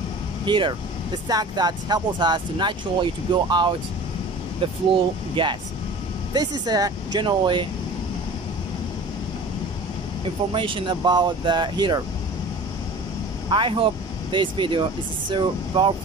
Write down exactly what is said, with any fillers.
heater, the stack that helps us to naturally to go out the flue gas. This is a generally information about the heater. I hope this video is so powerful.